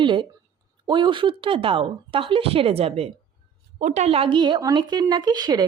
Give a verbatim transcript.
বললে, ওই ওষুধটা দাও, তাহলে সেরে যাবে। ওটা লাগিয়ে অনেকের নাকি সেরে